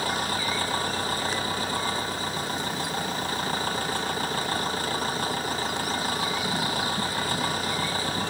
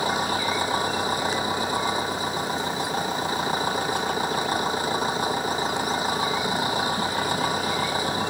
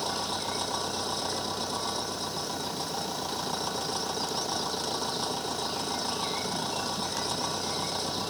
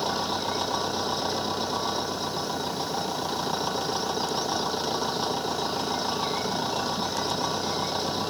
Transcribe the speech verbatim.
(no speech)